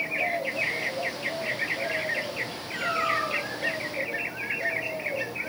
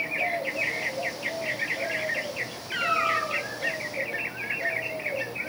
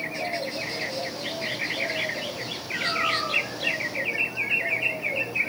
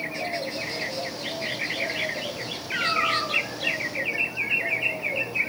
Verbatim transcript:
(no speech)